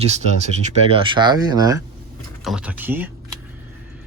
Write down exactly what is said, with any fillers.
distância. A gente pega a chave, né? Ela tá aqui.